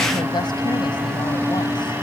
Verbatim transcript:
So thus carelessly all at once.